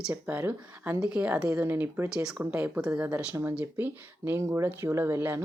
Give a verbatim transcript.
చెప్పారు. అందుకే అదేదో నేను ఇప్పుడు చేసుకుంటే అయిపోతుంది కదా దర్శనం అని చెప్పి నేను కూడా క్యూలో వెళ్ళాను.